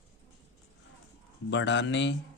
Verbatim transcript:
बढ़ाने